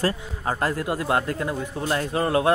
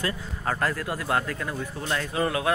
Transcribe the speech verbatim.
আৰু তাক যেহেতু আজি বাৰ্থডে কাৰণে উইশ কৰিবলৈ আহিছোঁ আৰু লগত